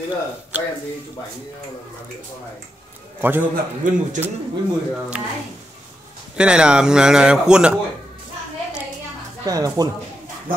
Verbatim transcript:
Quay làm gì chụp ảnh làm việc sau này. Có chứ. Nguyên mùi trứng, nguyên mùi. Cái này là, là, là khuôn ạ. Cái này là khuôn.